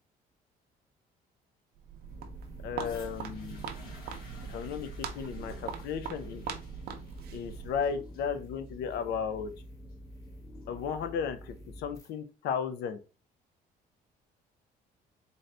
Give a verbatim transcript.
Um, if I'm not mistaken, if my calculation is, is right, that's going to be about uh, one hundred fifty something thousand